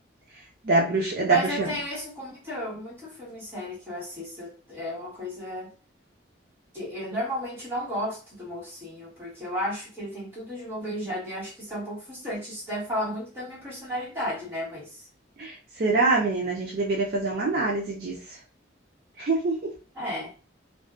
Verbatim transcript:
Da bruxa, da Mas eu bruxa. tenho isso com muito, muito filme e série que eu assisto. É uma coisa que eu normalmente não gosto do mocinho, porque eu acho que ele tem tudo de mão beijada e eu acho que isso é um pouco frustrante. Isso deve falar muito da minha personalidade, né? Mas. Será, menina? A gente deveria fazer uma análise disso. É.